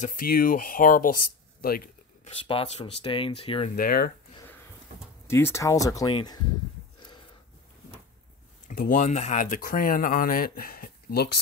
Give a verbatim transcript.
a few horrible like spots from stains here and there. These towels are clean. The one that had the crayon on it looks